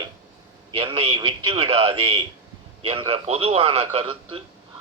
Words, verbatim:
என்னை விட்டுவிடாதே என்ற பொதுவான கருத்து